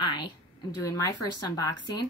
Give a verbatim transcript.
I am doing my first unboxing